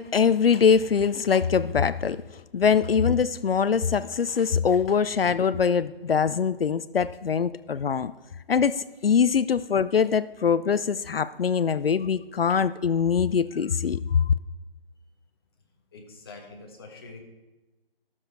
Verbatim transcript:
Every day feels like a battle when even the smallest success is overshadowed by a dozen things that went wrong. And it's easy to forget that progress is happening in a way we can't immediately see. Exactly. That's why sharing